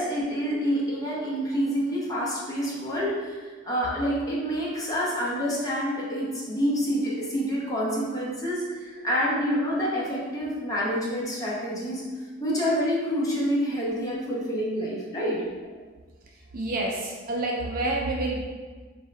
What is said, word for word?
it is in an increasingly fast-paced world. Uh, like it makes us understand its deep-seated seated consequences, and you know the effective management strategies which are very crucial in healthy and fulfilling life, right? Yes, uh, like where we will